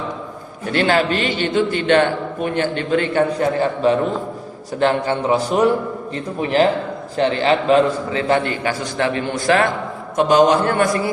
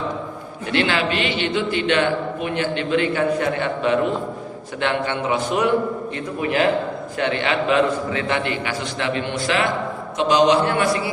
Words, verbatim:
Jadi Nabi itu tidak punya diberikan syariat baru, sedangkan Rasul itu punya syariat baru. Seperti tadi kasus Nabi Musa, ke bawahnya masih